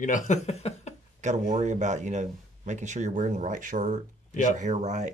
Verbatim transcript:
you know. Got to worry about, you know, making sure you're wearing the right shirt, is yep. your hair right,